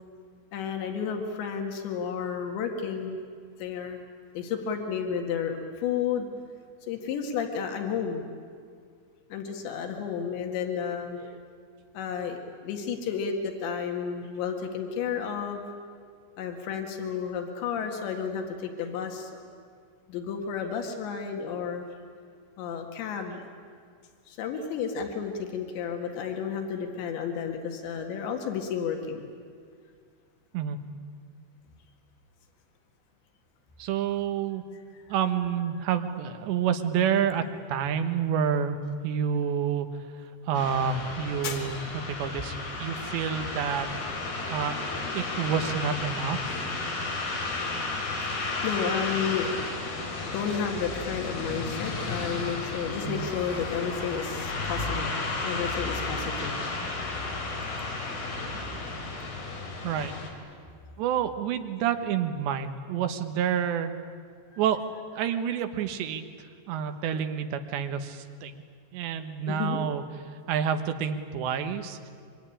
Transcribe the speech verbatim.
And I do have friends who are working there. They support me with their food, so it feels like uh, I'm home. I'm just uh, at home, and then uh, I, they see to it that I'm well taken care of. I have friends who have cars, so I don't have to take the bus to go for a bus ride or a cab. So everything is actually taken care of, but I don't have to depend on them because uh, they're also busy working. So, um, have was there a time where you, um, you what they call this? You feel that uh, it was not enough? No, I don't have that kind of mindset. I make sure, just make sure that everything is positive. Everything is positive. Right. Well, with that in mind, was there? Well, I really appreciate uh, telling me that kind of thing, and now I have to think twice